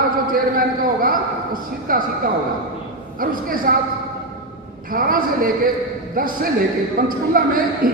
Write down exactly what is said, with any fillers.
जो चेयरमैन का होगा वो सीधा सीधा होगा। और उसके साथ अठारह से लेके दस से लेके पंचकुला में